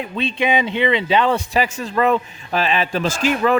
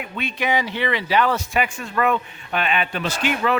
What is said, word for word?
weekend here in Dallas, Texas, bro, uh, at the Mesquite Road.